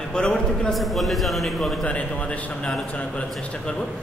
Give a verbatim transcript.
পরবর্তী ক্লাসে পল্লী জননী কবিতা নিয়ে তোমাদের সামনে আলোচনা করার চেষ্টা করব।